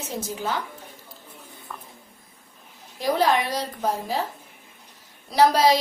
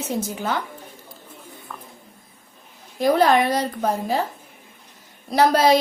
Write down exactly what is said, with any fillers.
செஞ்சுக்கலாம். எவ்வளோ அழகாக இருக்குது பாருங்கள். நம்ம